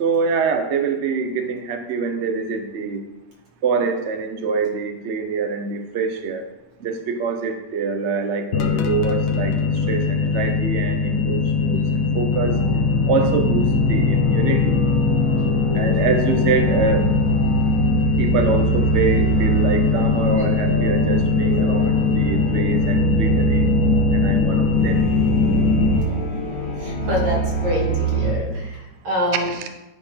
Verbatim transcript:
So yeah, yeah, they will be getting happy when they visit the forest and enjoy the clean air and the fresh air. Just because it uh, li- like uh, lowers like stress and anxiety and improves moods and focus, also boosts the immunity. And as you said, uh, people also feel, feel like calmer or happier just being around the trees and greenery, and I'm one of them. Well, that's great to hear. Um,